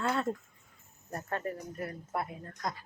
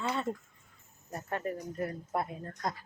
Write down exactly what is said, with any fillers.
แล้วก็เดินเดินไปนะคะ